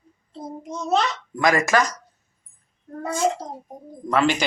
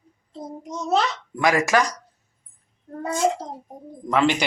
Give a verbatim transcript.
మరి ఎట్లా మమ్మీ